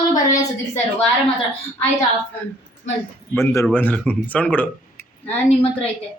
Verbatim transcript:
ಬರಲ್ಲ ಸುದೀಪ್ ಸರ್ ವಾರ ಮಾತ್ರ ಆಯ್ತಾ ಬಂದರು ಬಂದರು ಸೌಂಡ್ ಕೊಡು ನಿಮ್ಮ ಹತ್ರ ಐತೆ